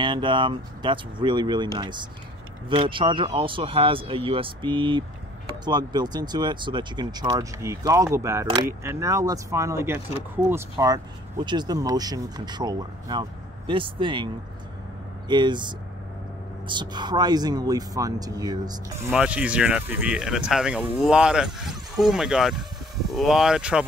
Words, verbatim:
and um, that's really, really nice. The charger also has a U S B plug built into it so that you can charge the goggle battery. And now let's finally get to the coolest part, which is the motion controller. Now, this thing is surprisingly fun to use. Much easier in F P V, and it's having a lot of, oh my god, a lot of trouble